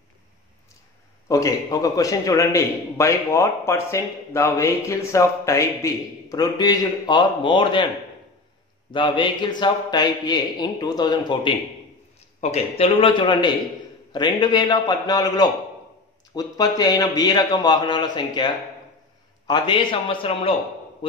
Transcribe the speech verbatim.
Okay, ఒక question చూడండి. By what percent the vehicles of type be produced are more than the vehicles of type A in two thousand fourteen. Okay, తెలుగులో చూడండి. రెండు వేల పద్నాలుగులో ఉత్పత్తి అయిన బి రకం వాహనాల సంఖ్య అదే సంవత్సరంలో